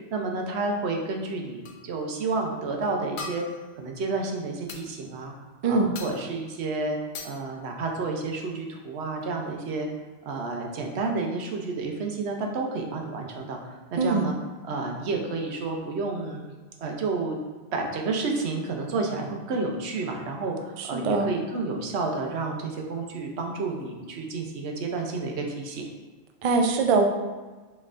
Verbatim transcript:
那么呢，它会根据你就希望得到的一些可能阶段性的一些提醒啊，啊，嗯。或者是一些呃，哪怕做一些数据图啊，这样的一些呃简单的一些数据的一个分析呢，它都可以帮你完成的。那这样呢，嗯。呃，你也可以说不用呃，就把整个事情可能做起来会更有趣嘛，然后呃，也可是的。以更有效的让这些工具帮助你去进行一个阶段性的一个提醒。哎，是的。